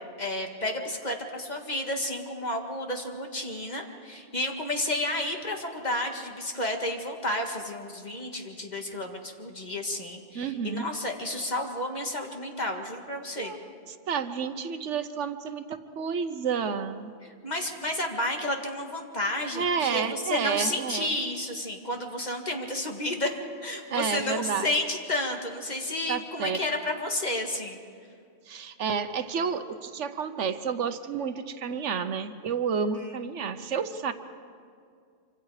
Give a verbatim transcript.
É, pega a bicicleta para sua vida, assim, como algo da sua rotina. E aí eu comecei a ir para a faculdade de bicicleta e voltar. Eu fazia uns vinte, vinte e dois quilômetros por dia, assim. E Uhum. nossa, isso salvou a minha saúde mental, eu juro para você. Tá, vinte, vinte e dois quilômetros é muita coisa. Mas, mas a bike, ela tem uma vantagem que é É, você não é, sentir isso, assim. Quando você não tem muita subida, é, você é não verdade. sente tanto. Não sei Tá se como é que era certo. para você, assim. É, é que eu, o que que acontece? Eu gosto muito de caminhar, né? Eu amo Hum, caminhar. Se eu sair